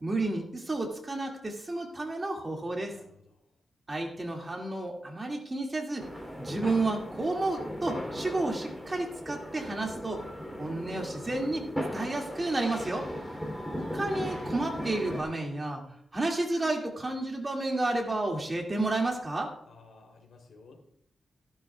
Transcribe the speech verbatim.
無理に嘘をつかなくて済むための方法です。相手の反応をあまり気にせず、自分はこう思うと主語をしっかり使って話すと、本音を自然に伝えやすくなりますよ。他に困っている場面や話しづらいと感じる場面があれば教えてもらえますか？